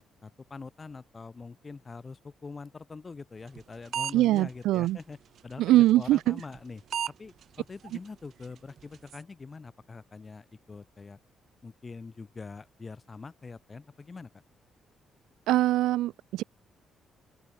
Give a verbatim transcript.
Satu panutan atau mungkin harus hukuman tertentu gitu ya, kita lihat Iya, momennya gitu ya. betul. Padahal kan nggak Mhm. semua orang sama nih. Tapi waktu itu Iya. gimana tuh ke berakibat Kakaknya gimana? Apakah Kakaknya ikut kayak mungkin juga biar sama kayak tren apa gimana, Kak? Mmm, ja